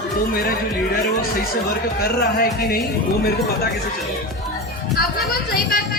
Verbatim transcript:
तो मेरा जो लीडर है वो सही से वर्क कर रहा है कि नहीं वो मेरे को पता कैसे चलेगा? आपने बहुत सही बात